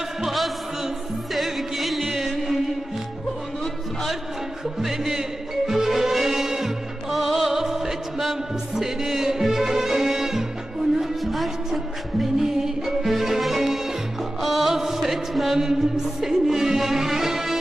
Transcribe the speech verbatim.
Vefasız sevgilim, unut artık beni. Affetmem seni, unut artık beni. Affetmem seni.